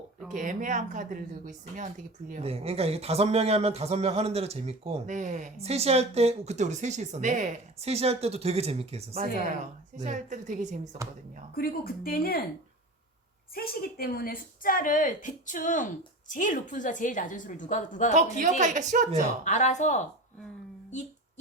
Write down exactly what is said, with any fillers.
이렇게 어. 애매한 카드를 들고 있으면 되게 불리해요. 네, 그러니까 이게 다섯 명이 하면 다섯 명 하는 대로 재밌고, 네. 셋이 할 때 그때 우리 셋이 있었네. 네. 셋이 할 때도 되게 재밌게 했었어요. 맞아요. 네. 셋이 네. 할 때도 되게 재밌었거든요. 그리고 그때는 음. 셋이기 때문에 숫자를 대충 제일 높은 수와 제일 낮은 수를 누가 누가 더 기억하기가 쉬웠죠. 네. 알아서 음. 이